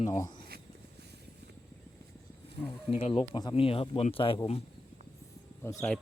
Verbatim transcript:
หนอนี่ก็ลกนะครับนี่ครับบอนไซผมบอนไซ